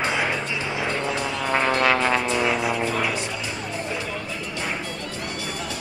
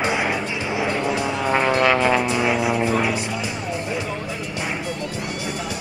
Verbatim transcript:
(no speech)